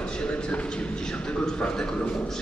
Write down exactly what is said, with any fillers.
dwa tysiące dziewięćdziesiątego czwartego roku